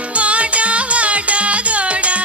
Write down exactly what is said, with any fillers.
(no speech)